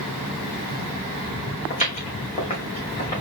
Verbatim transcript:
(no speech)